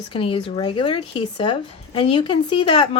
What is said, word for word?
Just going to use regular adhesive, and you can see that my